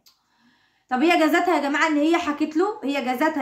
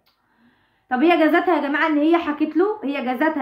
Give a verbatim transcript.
طب هي جازتها يا جماعه ان هي حكت له، هي جازتها